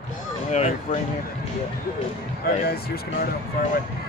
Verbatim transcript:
Oh, you're right here. Yeah. All right, guys. Here's Canardo. Fire away.